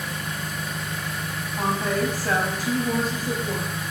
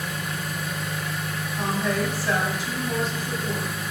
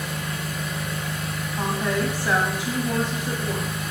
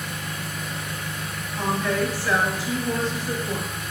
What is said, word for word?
Okay, so two horses at once.